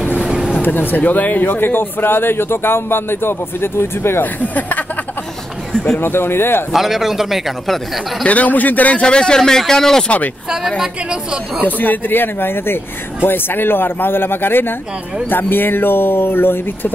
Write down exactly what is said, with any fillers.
Yo de yo que cofrade, yo tocaba en banda y todo, pues fíjate tú y estoy pegado. Pero no tengo ni idea. Ahora voy a preguntar al mexicano, espérate. Yo tengo mucho interés en saber si el mexicano lo sabe. Sabe más que nosotros. Yo soy de Triana, imagínate. Pues salen los armados de la Macarena. Claro, también los, los he visto